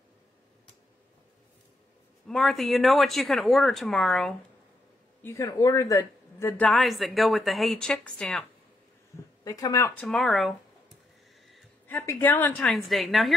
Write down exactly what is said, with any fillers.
Martha, you know what you can order tomorrow? You can order the, the dies that go with the Hey Chick stamp. They come out tomorrow. Happy Galentine's Day. Now here